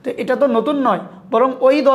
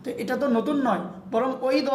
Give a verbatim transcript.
তো এটা তো নতুন নয়, বরং ওই